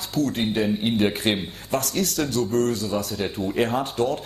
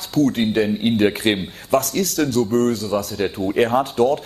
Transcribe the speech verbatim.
Putin denn in der Krim? Was ist denn so böse, was er da tut? Er hat dort